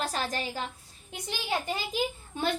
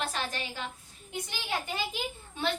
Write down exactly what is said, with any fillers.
वापस आ जाएगा। इसलिए कहते हैं कि